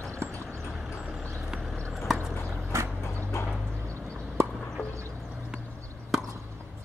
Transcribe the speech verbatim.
(no speech)